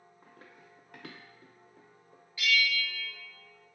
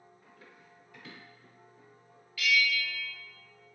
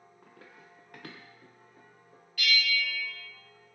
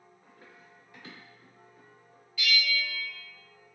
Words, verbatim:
(no speech)